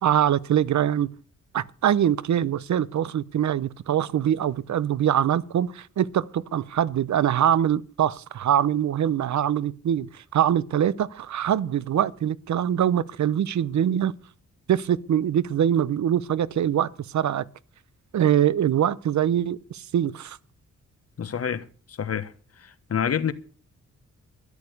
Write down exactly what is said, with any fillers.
على تليجرام، ايا كان وسائل التواصل الاجتماعي اللي بتتواصلوا بيه او بتأدوا بيه عملكم. انت بتبقى محدد، انا هعمل تاسك، هعمل مهمه، هعمل اتنين، هعمل ثلاثه. حدد وقت للكلام ده، وما تخليش الدنيا تفلت من ايديك زي ما بيقولوا، فجاه تلاقي الوقت سرقك. آه الوقت زي السيف. صحيح صحيح. انا عاجبني